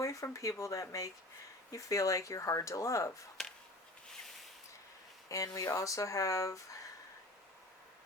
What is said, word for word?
away from people that make you feel like you're hard to love. And we also have